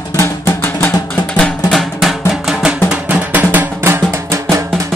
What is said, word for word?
(no speech)